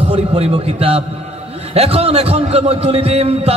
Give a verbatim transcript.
পঢ়িব কিতাপ এখন এখনকৈ মই তুলি দিম।